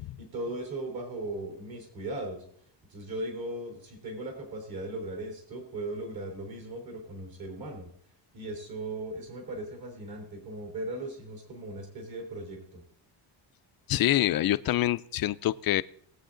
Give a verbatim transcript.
y todo eso bajo mis cuidados. Entonces yo digo, si tengo la capacidad de lograr esto, puedo lograr lo mismo, pero con un ser humano. Y eso, eso me parece fascinante, como ver a los hijos como una especie de proyecto. Sí, yo también siento que